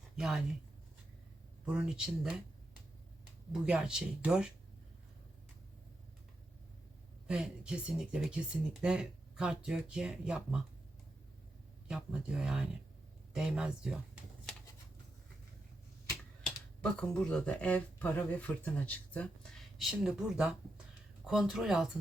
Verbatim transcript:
Yani bunun içinde bu gerçeği gör ve kesinlikle ve kesinlikle kart diyor ki yapma. Yapma diyor yani. Değmez diyor. Bakın burada da ev, para ve fırtına çıktı. Şimdi burada kontrol altında